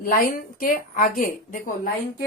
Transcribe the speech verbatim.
line के आगे देखो, लाइन के